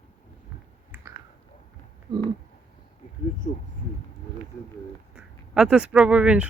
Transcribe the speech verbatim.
І крючок. А ти спробуй в іншу